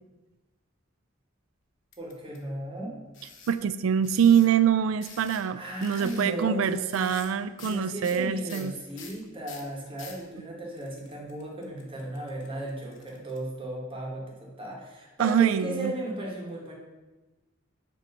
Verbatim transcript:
¿Por qué no? Porque es que un cine no es para, no se Ay, puede no. conversar, Tienes que ir primero conocerse. citas. Claro, yo tuve una tercera cita en Buga que me invitaron a ver la del Joker, todo, todo pago, ta, ta, ta. ¿Para qué? Ay, Es que ese no. anime me pareció muy bueno.